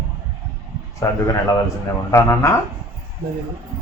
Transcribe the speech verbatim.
So అందుకని వెళ్ళవలసిందే ఉంటానన్నా.